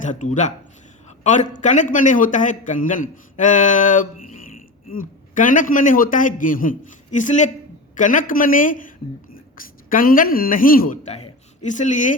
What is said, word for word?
धतूरा। और कनक मने होता है कंगन, कनक मने होता है गेहूं, इसलिए कनक मने कंगन नहीं होता है, इसलिए